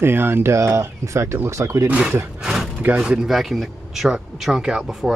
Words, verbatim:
And uh, in fact, it looks like we didn't get to, the guys didn't vacuum the truck trunk out before